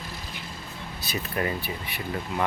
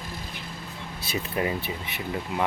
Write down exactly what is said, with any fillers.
शेतकऱ्यांचे शिल्लक मा